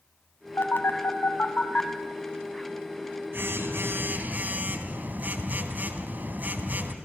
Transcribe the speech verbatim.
(no speech)